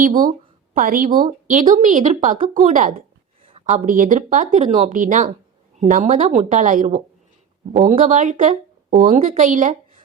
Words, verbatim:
பணிவோ பரிவோ எதுவுமே எதிர்பார்க்க கூடாது. அப்படி எதிர்பார்த்திருந்தோம் அப்படின்னா நம்ம தான் முட்டாளாயிருவோம். உங்க வாழ்க்கை உங்க கையில.